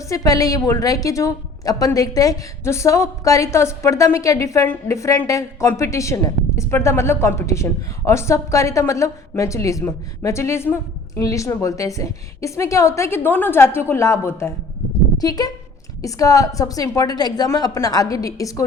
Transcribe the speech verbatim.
सबसे पहले ये बोल रहा है कि जो अपन देखते हैं जो सहकारिता स्पर्धा में क्या डिफरेंट डिफरेंट है, कंपटीशन है। स्पर्धा मतलब कंपटीशन और सहकारिता मतलब म्यूचुअलिज्म। म्यूचुअलिज्म इंग्लिश में बोलते हैं इसे। इसमें क्या होता है कि दोनों जातियों को लाभ होता है, ठीक है। इसका सबसे इम्पोर्टेंट एग्जाम है, अपना आगे इसको